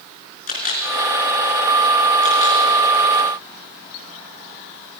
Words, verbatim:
(no speech)